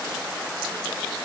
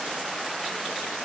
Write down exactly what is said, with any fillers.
(no speech)